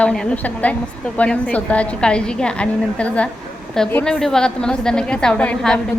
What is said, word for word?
घेऊ शकता, पण स्वतःची काळजी घ्या आणि नंतर जा. तर पूर्ण व्हिडिओ बघा, तुम्हाला सुद्धा नक्कीच आवडेल. हा व्हिडिओ